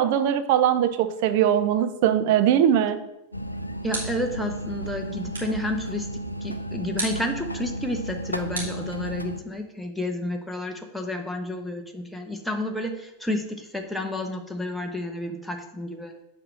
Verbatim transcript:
Adaları falan da çok seviyor olmalısın, eee, değil mi? Ya, evet, aslında gidip, hani, hem turistik gi gibi, hani, kendimi çok turist gibi hissettiriyor bence adalara gitmek, hani, gezmek. Oralarda çok fazla yabancı oluyor çünkü, yani. İstanbul'da böyle turistik hissettiren bazı noktaları vardır ya, ne bileyim, Taksim gibi.